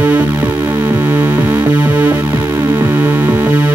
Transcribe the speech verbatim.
(no speech)